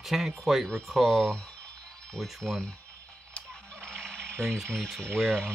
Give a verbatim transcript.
can't quite recall which one brings me to where I'm